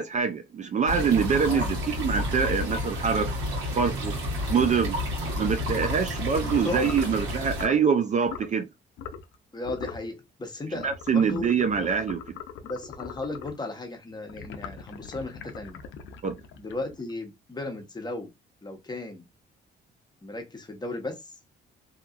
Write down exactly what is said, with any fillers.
حاجه مش ملاحظ ان بيراميدز بتيجي مع الفرق يعني مثلا حرس فاركو مودرن ما بتلاقيهاش برضه زي ما بتلاقي. ايوه بالظبط كده. اه دي حقيقه. بس انت نفس النديه مع الاهلي وكده. بس انا هقول لك برضه على حاجه احنا يعني هنبص لها من حته ثانيه. اتفضل. دلوقتي بيراميدز لو لو كان مركز في الدوري بس